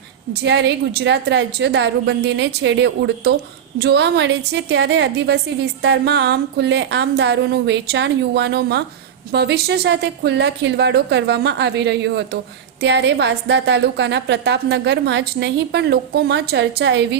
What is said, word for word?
જ્યારે ગુજરાત રાજ્ય દારૂબંધીને છેડે ઉડતો જોવા મળે છે, ત્યારે આદિવાસી વિસ્તારમાં આમ ખુલ્લે આમ દારૂનું વેચાણ યુવાનોમાં ભવિષ્ય સાથે ખુલ્લા ખિલવાડો કરવામાં આવી રહ્યો હતો. ત્યારે વાંસદા તાલુકાના પ્રતાપનગરમાં જ નહીં પણ લોકોમાં ચર્ચા એવી